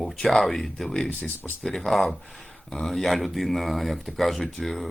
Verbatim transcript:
Мовчав і дивився, і спостерігав. Я людина, як то кажуть,